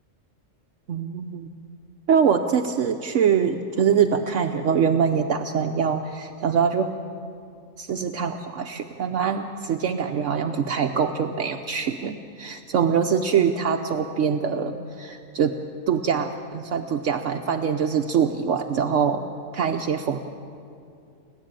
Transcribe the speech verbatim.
嗯，因为我这次去就是日本看雪的时候，原本也打算要想说要去试试看滑雪，但发现时间感觉好像不太够，就没有去了。所以我们就是去它周边的就度假，算度假饭饭店，就是住一晚，然后看一些风